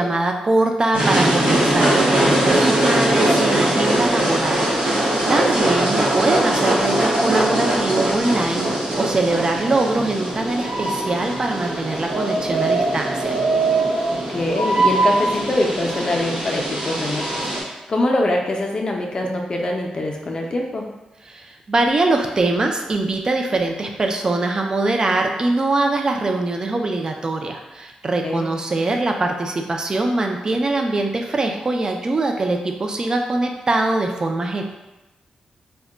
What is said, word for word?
Llamada corta para comenzar personales en la agenda laboral. También pueden hacer retos colaborativos online o celebrar logros en un canal especial para mantener la conexión a distancia. Okay. Y el cafecito virtual será bien para equipos de negocios. ¿Cómo lograr que esas dinámicas no pierdan interés con el tiempo? Varía los temas, invita a diferentes personas a moderar y no hagas las reuniones obligatorias. Reconocer la participación mantiene el ambiente fresco y ayuda a que el equipo siga conectado de forma genuina.